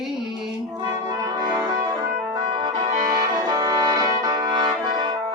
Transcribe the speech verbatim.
(no speech)